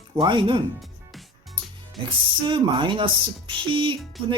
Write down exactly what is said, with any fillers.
y는 x 마이너스 p분의